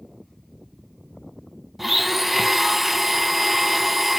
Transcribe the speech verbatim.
(no speech)